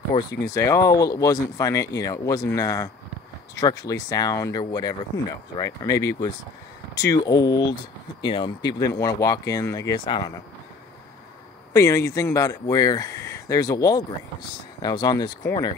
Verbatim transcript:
Of course, you can say, oh, well, it wasn't finan you know, it wasn't uh, structurally sound or whatever. Who knows, right? Or maybe it was too old. You know, people didn't want to walk in. I guess I don't know. But you know, you think about it, where there's a Walgreens that was on this corner